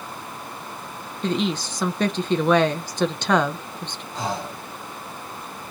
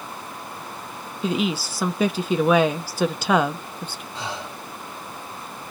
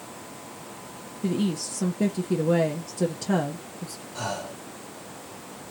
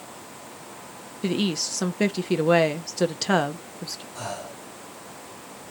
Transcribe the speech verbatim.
To the east, some fifty feet away, stood a tub.